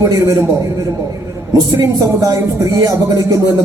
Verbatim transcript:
വരുമ്പോൾ മുസ്ലിം സമുദായം സ്ത്രീയെ അവഗണിക്കുന്നു എന്ന്